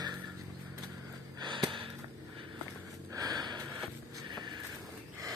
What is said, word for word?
(no speech)